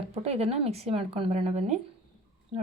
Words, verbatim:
ಹಾಕ್ಬಿಟ್ಟು ಇದನ್ನು ಮಿಕ್ಸಿ ಮಾಡ್ಕೊಂಡು ಬರೋಣ ಬನ್ನಿ.